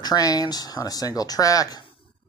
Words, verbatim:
trains on a single track.